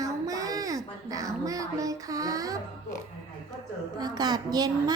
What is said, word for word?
หนาวมากหนาวมากเลยครับอากาศเย็นมาก